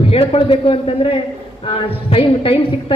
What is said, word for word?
ಹೇಳ್ಕೊಳ್ಬೇಕು ಅಂತಂದ್ರೆ time time ಸಿಗ್ತಾ